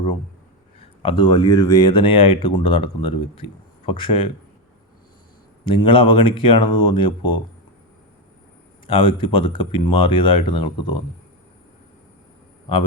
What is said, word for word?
അത് വലിയൊരു വേദനയായിട്ട് കൊണ്ട് നടക്കുന്നൊരു വ്യക്തി. പക്ഷേ നിങ്ങൾ അവഗണിക്കുകയാണെന്ന് തോന്നിയപ്പോൾ ആ വ്യക്തി പതുക്കെ പിന്മാറിയതായിട്ട് നിങ്ങൾക്ക് തോന്നി.